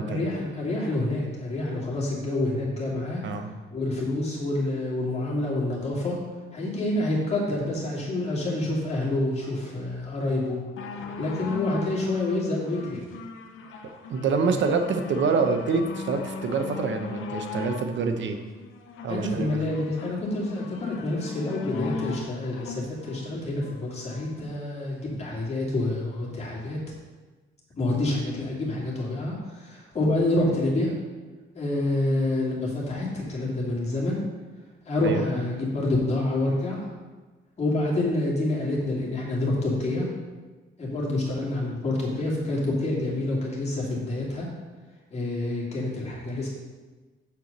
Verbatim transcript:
أريح أريح له هناك، أريح له خلاص الجو هناك جه معاه آه. والفلوس وال والمعاملة والنضافة، هييجي هنا هيتقدّر بس عشان عشان يشوف أهله ويشوف قرايبه، لكن هو هتلاقيه شوية ويزهق ويجري. أنت لمّا اشتغلت في التجارة قُلت لي كنت اشتغلت في التجارة فترة، يعني كنت اشتغلت في تجارة إيه؟ أو أيوه اشتغلت الملابس، أنا كنت تجارة ملابس في الأول، هناك اشت سافرت اشتغلت هنا في بورسعيد أجيب حاجات وأودّي حاجات، ما اودّيش حاجات لأ أجيب حاجات وأبيعها، وبعدين رُحت ليبيا آآ لمّا فتحت الكلام ده من زمن، أروح أيوه. أجيب برضه بضاعة وأرجع، وبعدين دي نقلتنا لإن إحنا نروح تركيا، برضه اشتغلنا على مشوار تركيا، فكانت تركيا جميلة وكانت لسه في بداياتها، آآ كانت الحاجة لسه